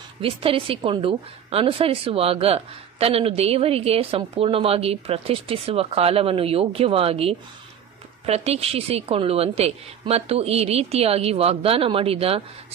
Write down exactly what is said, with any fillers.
ವಿಸ್ತರಿಸಿಕೊಂಡು ಅನುಸರಿಸುವಾಗ ತನ್ನನ್ನು ದೇವರಿಗೆ ಸಂಪೂರ್ಣವಾಗಿ ಪ್ರತಿಷ್ಠಿಸುವ ಕಾಲವನ್ನು ಯೋಗ್ಯವಾಗಿ ಪ್ರತೀಕ್ಷಿಸಿಕೊಳ್ಳುವಂತೆ ಮತ್ತು ಈ ರೀತಿಯಾಗಿ ವಾಗ್ದಾನ ಮಾಡಿದ